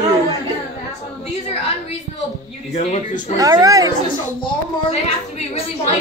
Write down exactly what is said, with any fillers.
These are unreasonable beauty standards. All right. They have to be really light.